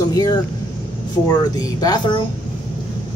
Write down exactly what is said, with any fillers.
here for the bathroom.